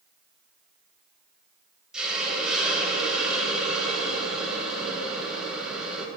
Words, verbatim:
(no speech)